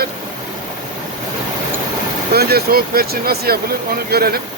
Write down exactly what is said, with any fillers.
Önce soğuk perçin nasıl yapılır onu görelim.